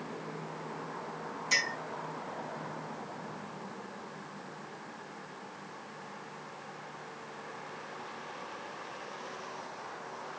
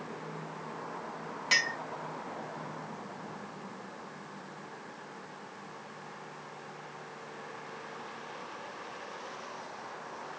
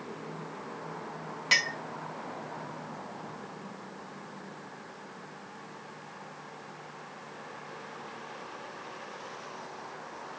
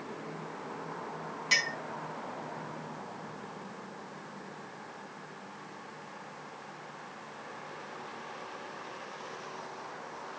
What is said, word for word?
(no speech)